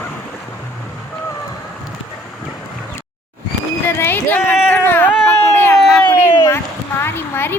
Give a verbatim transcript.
இந்த ரைட்ல மட்டும் நான் அப்பா கூட அம்மா கூட மாறி மாறி